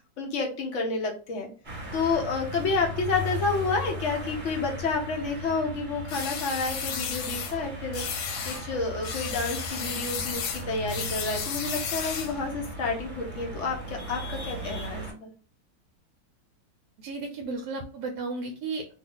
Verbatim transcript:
उनकी एक्टिंग करने लगते हैं। तो अ, कभी आपके साथ ऐसा हुआ है क्या कि कोई बच्चा आपने देखा हो कि वो खाना खा रहा है, कोई वीडियो देख रहा है, फिर कुछ अ, कोई डांस की वीडियो की उसकी तैयारी कर रहा है, तो मुझे लगता है ना कि वहाँ से स्टार्टिंग होती है, तो आप क्या आपका क्या कहना है इस पर? जी देखिए, बिल्कुल आपको बताऊँगी कि